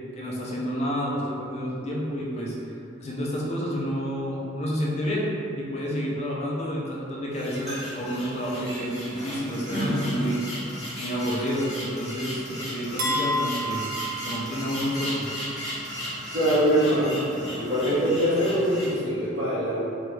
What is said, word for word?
que no está haciendo nada o está perdiendo su tiempo y pues haciendo estas cosas uno, uno se siente bien y puede seguir trabajando en caso tal de que a veces le toca a uno un trabajo muy difícil, o sea, muy, muy aburrido. Entonces, pues, sí, prácticamente como que no tiene uno. Claro, claro. Igualmente, ya sabemos que sí, que para